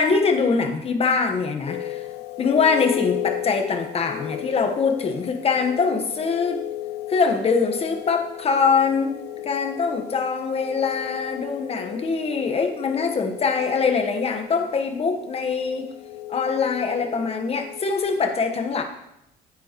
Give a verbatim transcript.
การที่จะดูหนังที่บ้านเนี่ยนะบิงว่าในสิ่งปัจจัยต่างๆเนี่ยที่เราพูดถึงคือการต้องซื้อเครื่องดื่มซื้อป๊อปคอร์นการต้องจองเวลาดูหนังที่เอ๊ะมันน่าสนใจอะไรหลายๆอย่างต้องไปบุ๊กในออนไลน์อะไรประมาณนี้ซึ่งซึ่งปัจจัยทั้งหลัก